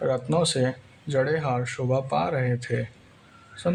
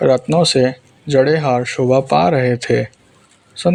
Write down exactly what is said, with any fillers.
रत्नों से जड़े हार शोभा पा रहे थे।